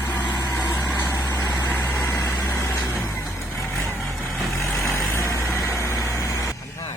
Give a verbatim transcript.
พันห้า